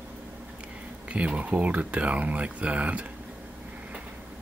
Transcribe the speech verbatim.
Okay, we'll hold it down like that.